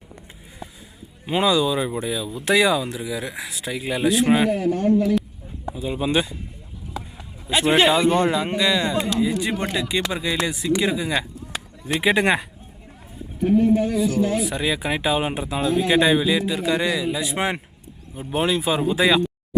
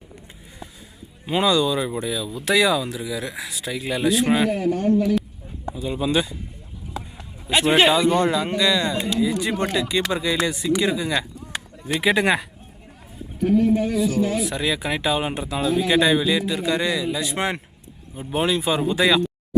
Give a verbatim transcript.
மூணாவது ஓவருடைய உதயா வந்திருக்காரு. ஸ்ட்ரைக்கில் லட்சுமணன் முதல் பந்து டாஸ் பால் அங்கே எஜ்ஜி போட்டு கீப்பர் கையிலே சிக்கிருக்குங்க. விக்கெட்டுங்க. சரியாக கனெக்ட் ஆகலன்றதுனால விக்கெட்டாக வெளியேட்டு இருக்காரு Lakshmanan. Good bowling for Udaya.